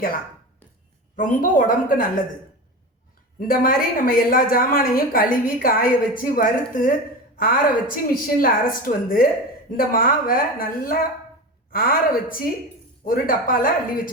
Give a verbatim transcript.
வைக்கலாம். ரொம்ப உடம்புக்கு நல்லது. இந்த மாதிரி நம்ம எல்லா ஜாமானையும் கழுவி காய வச்சு வறுத்து ஆற வச்சு மிஷினில் அரைச்சிட்டு வந்து இந்த மாவை நல்லா ஆற வச்சு ஒரு டப்பாவில் அள்ளி வச்சு